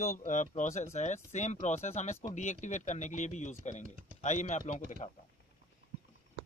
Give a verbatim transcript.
जो प्रोसेस है same process हम इसको डीएक्टिवेट करने के लिए भी यूज करेंगे। आइए मैं आप लोगों को दिखाता हूँ।